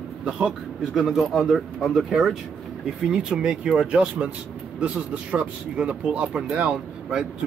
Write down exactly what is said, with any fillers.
The hook is going to go under undercarriage. If you need to make your adjustments, this is the straps you're going to pull up and down, right, to